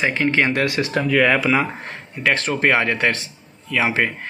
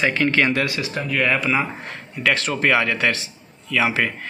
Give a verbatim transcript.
Second के अंदर system जो है अपना डेस्कटॉप पे आ जाता है यहाँ पे।